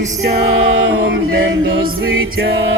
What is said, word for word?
Містям, днем до звиття.